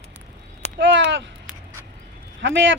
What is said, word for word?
तो हमें अब